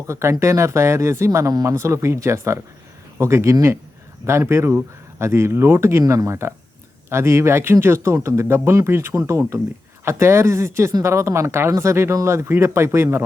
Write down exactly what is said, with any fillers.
ఒక కంటైనర్ తయారు చేసి మనం మనసులో ఫీడ్ చేస్తారు, ఒక గిన్నె, దాని పేరు అది లోటు గిన్నె అనమాట. అది వ్యాక్యూమ్ చేస్తూ ఉంటుంది, డబ్బులను పీల్చుకుంటూ ఉంటుంది. అది తయారు చేసి ఇచ్చేసిన తర్వాత మన కారణ శరీరంలో అది ఫీడప్ అయిపోయిన తర్వాత